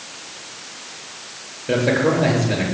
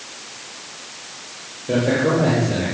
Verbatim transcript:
Perfecto, eine Hilfe.